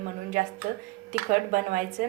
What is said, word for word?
म्हणून जास्त तिखट बनवायचं